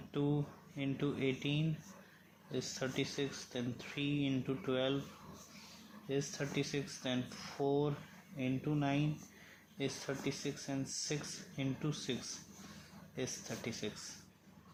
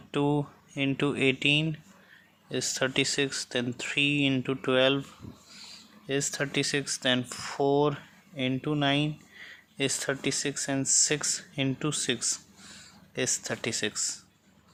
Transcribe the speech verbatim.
two into eighteen is thirty-six, then three into twelve is thirty-six, then four into nine is thirty-six, and six into six is thirty-six.